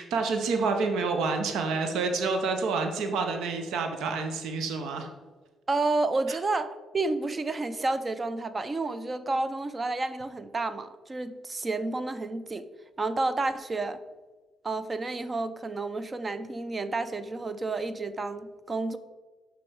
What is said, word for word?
但是计划并没有完成哎，所以只有在做完计划的那一下比较安心，是吗？呃，我觉得并不是一个很消极的状态吧，因为我觉得高中的时候大家压力都很大嘛，就是弦绷得很紧，然后到了大学，呃，反正以后可能我们说难听一点，大学之后就一直当工作。